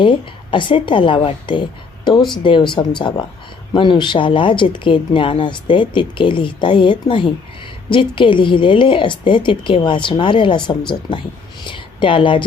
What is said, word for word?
असे त्याला वाटते तोच देव समजावा. मनुष्याला जितके ज्ञान असते तितके लिहिता येत नाही. जितके लिहिलेले असते तितके वाचणाऱ्याला समजत नाही. त्याला